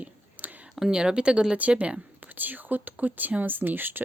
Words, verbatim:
On nie robi tego dla ciebie. Po cichutku cię zniszczy.